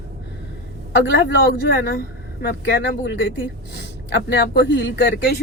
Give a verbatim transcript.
अगला व्लॉग जो है ना, मैं अब कहना भूल गई थी, अपने आप को हील करके